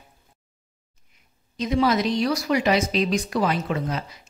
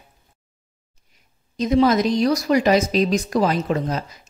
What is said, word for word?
இது மாதிரி useful toys பேபிஸ்க்கு வாங்கி கொடுங்க.